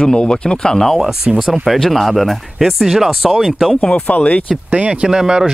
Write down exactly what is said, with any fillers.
novo aqui no canal, assim você não perde nada, né? Esse girassol, então, como eu falei, que tem aqui na M R